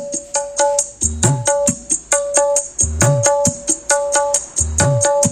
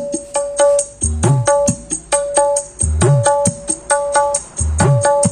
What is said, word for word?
(no speech)